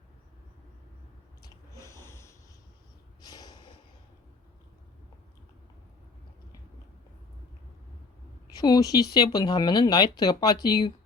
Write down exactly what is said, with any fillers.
큐 씨 세븐 하면은 라이트가 빠지